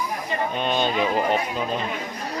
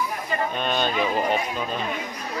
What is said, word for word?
Ah, giờ off nó đó.